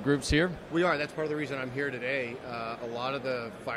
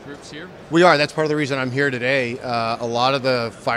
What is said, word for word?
groups here? We are. That's part of the reason I'm here today. Uh, a lot of the fire